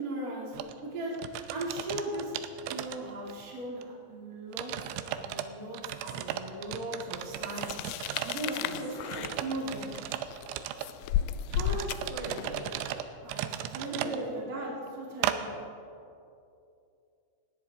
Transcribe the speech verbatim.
ignorance, because I'm sure this people have shown lots and lots and lots of signs. You know, that's so terrible.